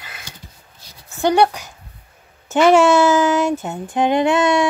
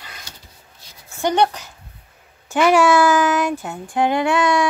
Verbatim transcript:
So look, ta-da, ta-da-da.